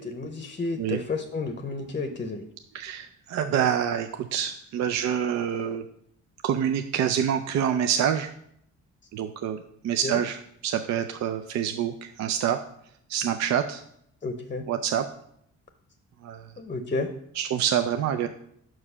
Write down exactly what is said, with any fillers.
Tu modifier ta Oui. façon de communiquer avec tes amis? Ah bah, écoute, bah, je communique quasiment qu'en message. Donc, heu, OK, message, ça peut être, heu, Facebook, Insta, Snapchat, OK, WhatsApp. Heu, OK. je trouve ça vraiment agréable.